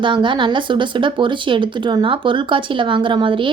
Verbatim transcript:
தாங்க நல்லா சுட சுட பொரிச்சு எடுத்துட்டோம்னா பொருள் காட்சியில் வாங்குற மாதிரியே